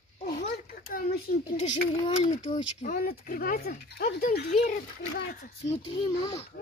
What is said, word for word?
О, вот какая машинка. Это же реально точки. А он открывается? Как там дверь открывается? Смотри, мама.